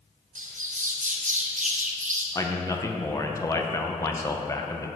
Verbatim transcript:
I knew nothing more until I found myself back in the